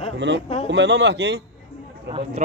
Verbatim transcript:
Como é o nome, Marquinhos?